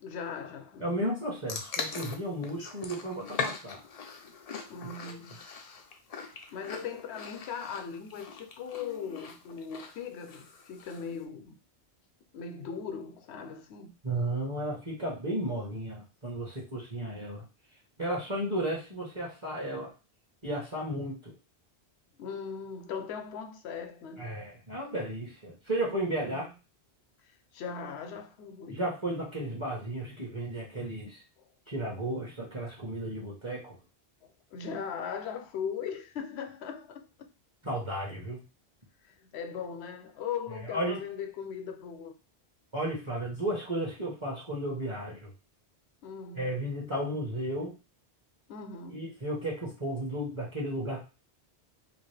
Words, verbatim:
Já, já. É o mesmo processo. Você cozinha o músculo e depois botar passar. Hum. Mas eu tenho pra mim que a, a língua é tipo o fígado, fica meio, meio duro, sabe assim? Não, ela fica bem molinha quando você cozinha ela. Ela só endurece se você assar ela. E assar muito. Hum, então tem um ponto certo, né? É, é uma delícia. Você já foi em B H? Já, já fui. Já foi naqueles barzinhos que vendem aqueles tira-gosto, aquelas comidas de boteco? Já, já fui. Saudade, viu? É bom, né? Ô, não é, quero olha, vender comida boa. Olha, Flávia, duas coisas que eu faço quando eu viajo. Uhum. É visitar o museu, uhum, e ver o que é que o povo do, daquele lugar